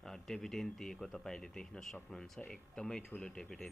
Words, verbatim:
dividend दिएको तपाईले देख्न सक्नुहुन्छ एकदमै ठूलो डिभिडेन्ड